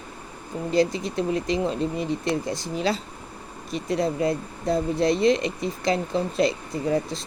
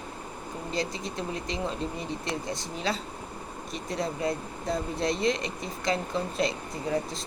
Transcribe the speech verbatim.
Kemudian tu kita boleh tengok dia punya detail kat sini lah. Kita dah, ber, dah berjaya aktifkan kontrak tiga ratus